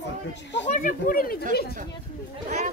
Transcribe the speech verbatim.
Похоже, бурый медведь.